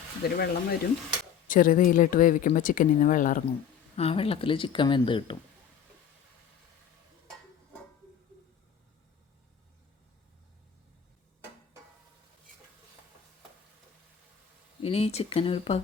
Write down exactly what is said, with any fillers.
ഇതൊരു വെള്ളം വരും. ചെറിയ തീയിലിട്ട് വേവിക്കുമ്പോൾ ചിക്കനിൽ നിന്ന് വെള്ളം ഇറങ്ങും. ആ വെള്ളത്തിൽ ചിക്കൻ വെന്ത് കിട്ടും. ഇനി ഈ ചിക്കൻ ഒരു